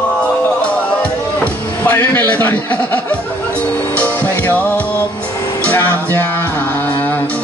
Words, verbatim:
ไปไม่เป็นเลยตอนนี้ไม่ยอมน้ำยา